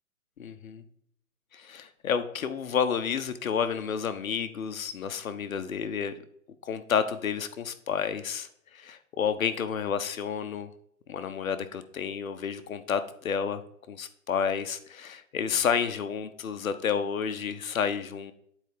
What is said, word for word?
Uhum. É, o que eu valorizo, que eu olho nos meus amigos, nas famílias dele, é o contato deles com os pais, ou alguém que eu me relaciono, uma namorada que eu tenho, eu vejo o contato dela com os pais, eles saem juntos até hoje, saem juntos.